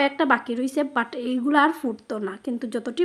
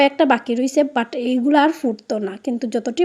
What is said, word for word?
একটা বাকি রয়েছে, বাট এইগুলো আর ফুটতো না, কিন্তু যতটি